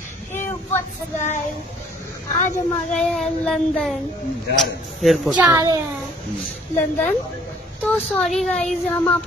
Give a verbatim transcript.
आज हम आ गए हैं लंदन, एयरपोर्ट जा रहे हैं लंदन। तो सॉरी गाइज, हम आप